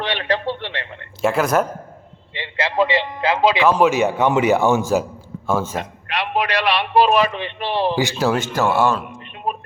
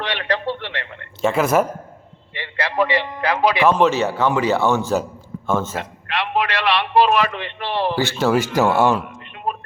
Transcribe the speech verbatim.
Temples ఉన్నాయి మరి. ఎక్కడ సార్? కాంబోడియా. కాంబోడియా కాంబోడియా అవును సార్, అవును sir. కాంబోడియాలో Angkor what Vishnu Vishnu Vishnu అవును.